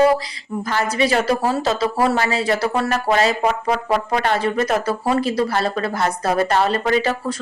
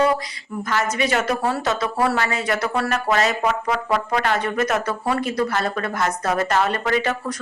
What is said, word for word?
ভাজবে যতক্ষণ ততক্ষণ মানে যতক্ষণ না কড়াইয়ে পটপট পটপট আওয়াজ উঠবে ততক্ষণ কিন্তু ভালো করে ভাজতে হবে, তাহলে পরে এটা খুব